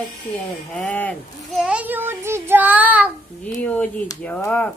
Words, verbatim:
H as hair. J O G jog. G O G jog.